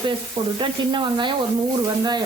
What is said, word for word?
Paste போட்டுவிட்டேன். சின்ன வெங்காயம் ஒரு நூறு வெங்காயம்